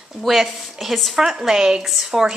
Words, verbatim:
with his front legs for